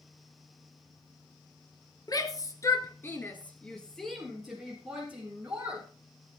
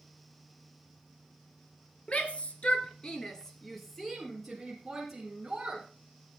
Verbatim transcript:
Mister Penis, you seem to be pointing north.